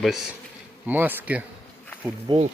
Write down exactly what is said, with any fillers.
без маски, футболка.